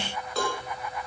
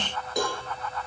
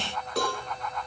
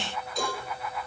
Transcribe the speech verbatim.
(no speech)